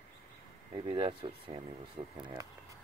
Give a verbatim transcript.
Maybe that's what Sammy was looking at.